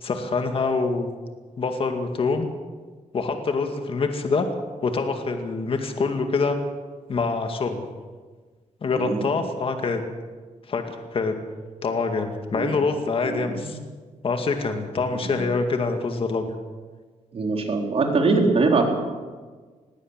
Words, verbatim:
سخنها وبصل وتوم، وحط الرز في الميكس ده وطبخ الميكس كله كده مع شوربة. جربتها صراحة كانت فاكر كانت طعمها جامد، مع إنه رز عادي يعني، بس معرفش إيه كان طعمه شهي أوي كده عن الرز الأبيض. ما شاء الله. التغيير التغيير